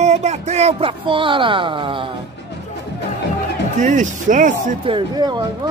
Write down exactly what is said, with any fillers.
Bateu pra fora! Que chance perdeu agora!